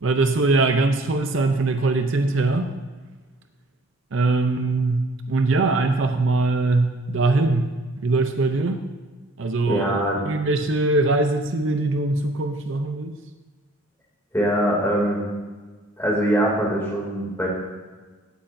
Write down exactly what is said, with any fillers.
weil das soll ja ganz toll sein von der Qualität her. Ähm, und ja, einfach mal dahin. Wie läuft's bei dir? Also Ja, irgendwelche Reiseziele, die du in Zukunft machen willst? ja, ähm, also Japan ist schon mein